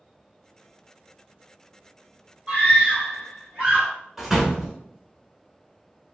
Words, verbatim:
(no speech)